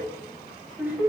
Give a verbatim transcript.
(no speech)